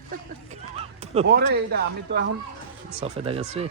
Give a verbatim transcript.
পরে এটা আমি তো এখন সফেদা গেছে